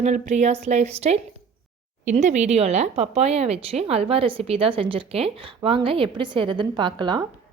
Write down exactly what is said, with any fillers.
Channel பிரியாஸ் life style. இந்த வீடியோவில் papaya வச்சு அல்வா ரெசிபி தான் செஞ்சுருக்கேன். வாங்க எப்படி செய்கிறதுன்னு பார்க்கலாம்.